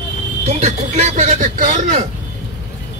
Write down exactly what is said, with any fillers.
तुमचे कुठल्याही प्रकारचे कारण